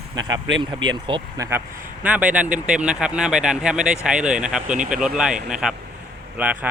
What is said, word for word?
นะครับเล่มทะเบียนครบนะครับหน้าใบดันเต็มๆนะครับหน้าใบดันแทบไม่ได้ใช้เลยนะครับตัวนี้เป็นรถไล่นะครับราคา